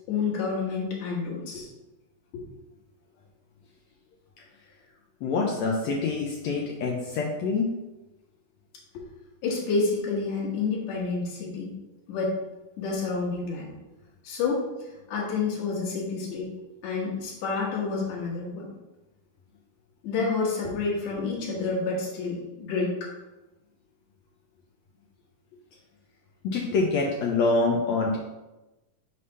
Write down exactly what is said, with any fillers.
own government and tools. What's a city state exactly? It's basically an independent city with the surrounding land. So, Athens was a city state and Sparta was another one. They were separate from each other but still Greek. Did they get along or